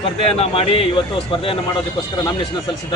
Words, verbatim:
ಸ್ಪರ್ಧೆಯನ್ನು ಮಾಡಿ ಇವತ್ತು ಸ್ಪರ್ಧೆಯನ್ನು ಮಾಡೋದಕ್ಕೋಸ್ಕರ ನಾಮಿನೇಷನ್ ಸಲ್ಲಿಸಿದ್ದಾರೆ.